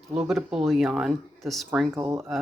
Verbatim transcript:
a little bit of bouillon, the sprinkle of